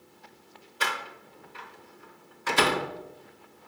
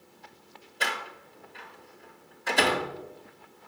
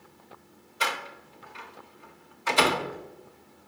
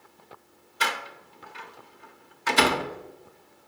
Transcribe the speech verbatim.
(no speech)